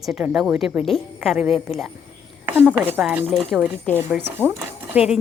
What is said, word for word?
വെച്ചിട്ടുണ്ട് ഒരു പിടി കറിവേപ്പില. നമുക്കൊരു പാനിലേക്ക് ഒരു ടേബിൾ സ്പൂൺ പെരി